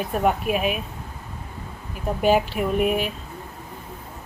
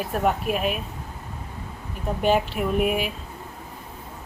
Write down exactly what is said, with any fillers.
याचं बाकी आहे. इथं बॅग ठेवली आहे.